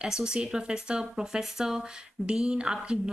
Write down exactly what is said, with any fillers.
associate professor, professor, dean, आपकी